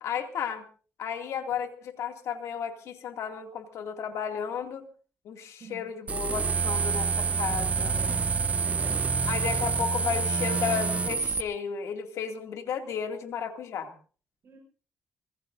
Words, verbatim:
Aí tá. Aí agora de tarde estava eu aqui sentada no computador trabalhando, um cheiro de bolo assando nessa casa. Aí daqui a pouco vai o cheiro da- do recheio. Ele fez um brigadeiro de maracujá.